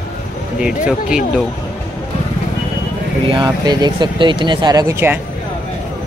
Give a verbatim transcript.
डेढ़ सौ की दो। और यहाँ पे देख सकते हो इतने सारा कुछ है।